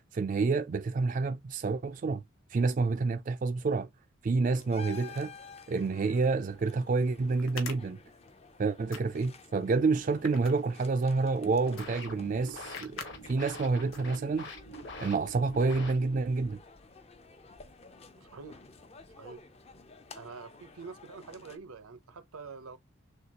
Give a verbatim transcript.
في ان هي بتفهم الحاجه بتستوعبها بسرعه. في ناس موهبتها ان هي بتحفظ بسرعه، في ناس موهبتها ان هي ذاكرتها قويه جدا جدا جدا. فاهم الفكره في ايه؟ فبجد مش شرط ان الموهبه تكون حاجه ظاهره واو بتعجب الناس. في ناس موهبتها مثلا ان اعصابها قويه جدا جدا جدا. صحيح صحيح. انا في في ناس بتعمل حاجات غريبه، يعني انت حتى لو